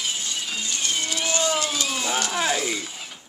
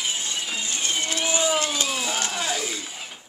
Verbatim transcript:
Whoa! Nice.